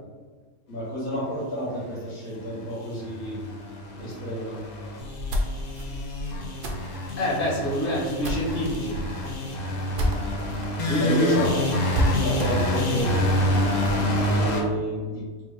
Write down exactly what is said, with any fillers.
Ma cosa l'ha portata a questa scelta un po' così estrema? Eh beh, secondo me sono i scientifici.